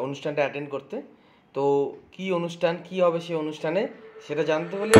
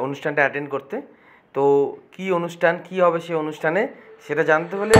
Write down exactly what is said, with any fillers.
অনুষ্ঠানটা অ্যাটেন্ড করতে। তো কি অনুষ্ঠান, কি হবে সেই অনুষ্ঠানে সেটা জানতে হলে